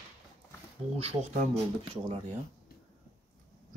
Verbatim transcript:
Bu shoxdan bo'ldi pichoqlari ham.